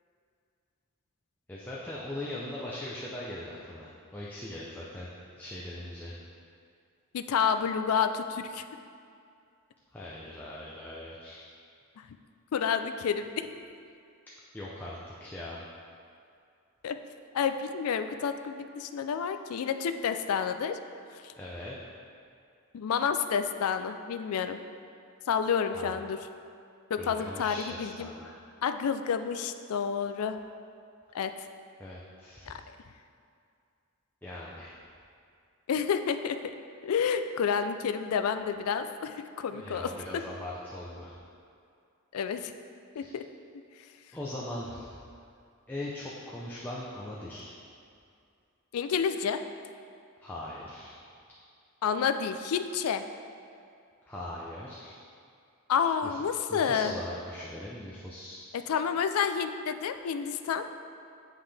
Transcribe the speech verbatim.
E, zaten onun yanında başka bir şey daha gelir aklına. O ikisi gelir zaten şey denince. Kitab-ı Lügat-ı Türk. Hayır, hayır, hayır. Kur'an-ı Kerim değil. Yok artık ya. Ay bilmiyorum. Kutat Kubbik dışında ne var ki? Yine Türk destanıdır. Evet. Manas destanı. Bilmiyorum. Sallıyorum şu an, dur. Çok fazla bir tarihi bilgim. Gılgamış, doğru. Evet. Evet. Yani. Yani. Kur'an-ı Kerim demem de biraz komik ya, oldu. Biraz abartı oldu. Evet. O zaman en çok konuşulan ana dil. İngilizce. Hayır. Ana dil Hintçe. Hayır. Aa nüfus, nasıl? Nüfus olarak düşünelim, nüfus. E tamam, o yüzden Hint dedim. Hindistan.